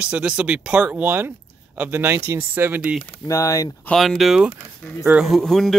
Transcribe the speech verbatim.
So this will be part one of the nineteen seventy-nine Honda or Hyundai.